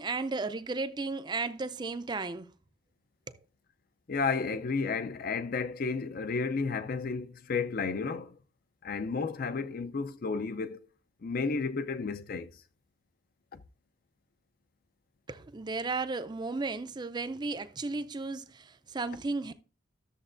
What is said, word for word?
and regretting at the same time. Yeah, I agree, and and that change rarely happens in straight line, you know. And most habit improve slowly with many repeated mistakes. There are moments when we actually choose something